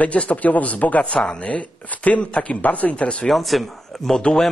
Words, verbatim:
będzie stopniowo wzbogacany w tym takim bardzo interesującym modułem